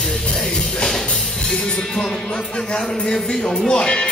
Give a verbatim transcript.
This is a chronic love thing out in here via what?